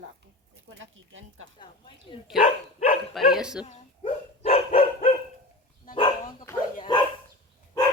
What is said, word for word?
Kung nakigan ka. Cute. Payas oh. Nangawang kapayas.